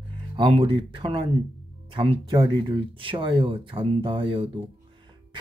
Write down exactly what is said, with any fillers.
아무리 편한 잠자리를 취하여 잔다 하여도